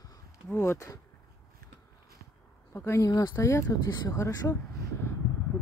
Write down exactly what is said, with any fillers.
Вот. Пока они у нас стоят, вот здесь все хорошо.